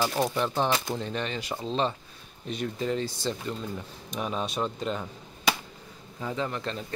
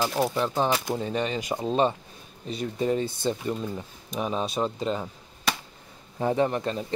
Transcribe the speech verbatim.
الاوفيرطه غتكون هنايا ان شاء الله، يجيو الدراري يستافدوا منه. انا عشرة دراهم هذا مكان